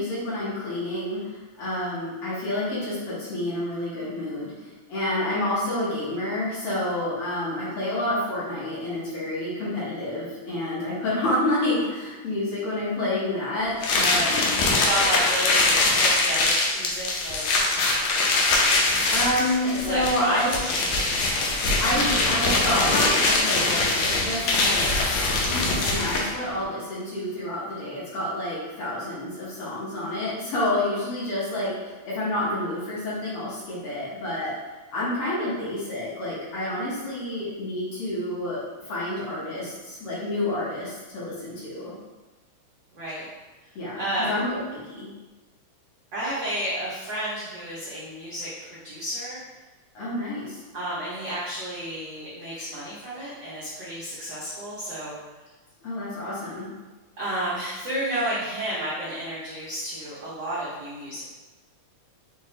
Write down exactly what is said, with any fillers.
Music when I'm cleaning, um, I feel like it just puts me in a really good mood. And I'm also a gamer, so um, I play a lot of Fortnite, and it's very competitive. And I put on like music when I'm playing that. Um, so I, I, that's what I'll listen to throughout the day. It's got like thousands of songs on it, so I usually just like, if I'm not in the mood for something, I'll skip it. But I'm kind of basic. Like, I honestly need to find artists, like new artists to listen to. Right. Yeah. Um, I'm a picky. I have a, a friend who is a music producer. Oh, nice. Um, and he actually makes money from it and is pretty successful. So. Oh, that's awesome. Um, through knowing him, I've been introduced to a lot of new music